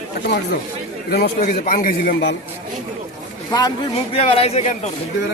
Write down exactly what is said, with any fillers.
একটা মাছ দাও, এটা নষ্ট হয়ে গেছে, পান খাইছিলাম বাল, পান তুই মুখ দিয়ে বেড়াইছে কেন তোর?